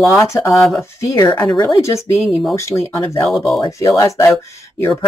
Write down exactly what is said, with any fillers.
lot of fear and really just being emotionally unavailable. I feel as though you're a